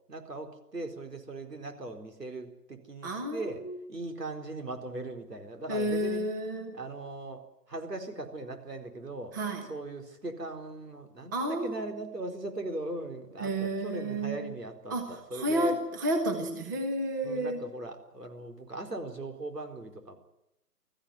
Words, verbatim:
中を着て、それでそれで中を見せる的にしあて、あ。いい感じにまとめるみたいな。だへから別に、あえ。の、恥ずかしい格好にはなってないんだけど、はい。そういう透け感なんあだっけな、あれ、なんてあ。忘れちゃったけど、うん、へあった。去年の流行りにあったあった。それあ、はやで流行ったんですね。へうん、なんかほえ。ら、あの、僕朝の情報番組とか